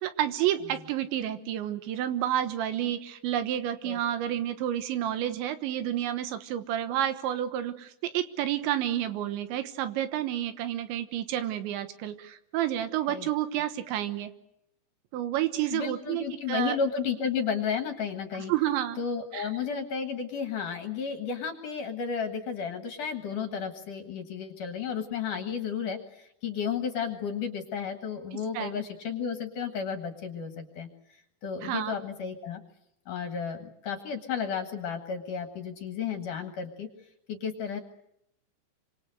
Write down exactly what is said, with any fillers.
तो अजीब जी। एक्टिविटी रहती है उनकी, रंगबाज वाली, लगेगा कि हाँ, अगर इन्हें थोड़ी-सी नॉलेज है, तो ये दुनिया में सबसे ऊपर है, भाई फॉलो कर लो। तो एक तरीका नहीं है बोलने का, एक सभ्यता नहीं है कहीं न कहीं टीचर में भी आजकल, समझ रहे हैं? तो सही बच्चों को क्या सिखाएँगे? तो वही चीज़ें होती बिल्कुल, हैं कि क्योंकि वही क लोग तो टीचर भी बन रहे हैं ना कहीं न कहीं। हाँ, तो अ, मुझे लगता है कि देखिए हाँ, ये यहाँ पे अगर देखा जाए ना तो शायद दोनों तरफ से ये चीज़ें चल रही हैं और उसमें हाँ, ये ज़रूर है कि गेहूँ के साथ गुड़ भी पिसता है, तो वो पिसता कई बार है। शिक्षक भी हो सकते हैं और कई बार बच्चे भी हो सकते हैं। तो ये तो हाँ, आपने सही कहा और काफ़ी अच्छा लगा आपसे बात करके, आपकी जो चीज़ें हैं जान करके कि किस तरह